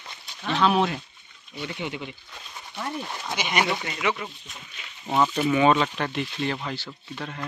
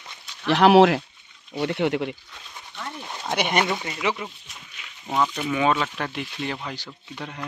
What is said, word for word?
यहाँ मोर है, वो देखो देखो देखो। अरे है, रुक रहे रुक रुक वहाँ पे मोर लगता है, देख लिया भाई सब किधर है।